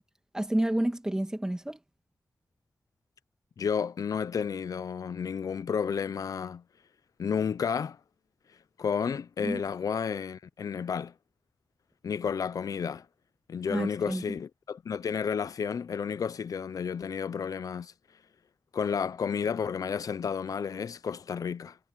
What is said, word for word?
¿Has tenido alguna experiencia con eso? Yo no he tenido ningún problema nunca con el Mm. agua en, en Nepal, ni con la comida. Yo el Ah, único excelente. sitio, no tiene relación, el único sitio donde yo he tenido problemas con la comida porque me haya sentado mal es Costa Rica.